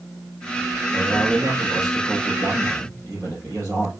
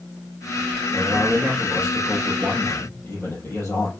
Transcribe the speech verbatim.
There are enough of us to cope with one man, even if he is armed.